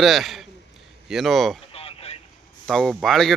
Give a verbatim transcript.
ಏನೋ ತಾವು ಬಾಳ್ಗೆ